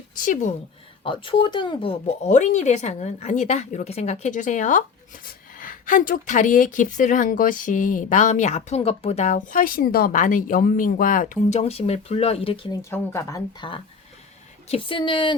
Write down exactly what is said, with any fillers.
유치부, 어, 초등부, 뭐 어린이 대상은 아니다. 이렇게 생각해 주세요. 한쪽 다리에 깁스를 한 것이 마음이 아픈 것보다 훨씬 더 많은 연민과 동정심을 불러일으키는 경우가 많다. 깁스는